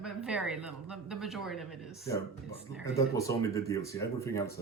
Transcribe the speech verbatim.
But very little. The, the majority of it is, yeah, is and that was only the D L C. Everything else